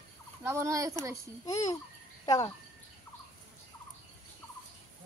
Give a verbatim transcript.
লবণ হয়ে গেছে বেশি। হুম টাকা